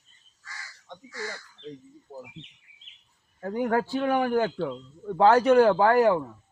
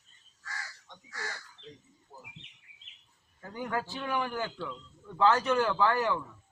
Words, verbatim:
একদিন খাচ্ছিল না আমাদের একটা, ওই বাইরে চলে যাও, বাইরে যাও না।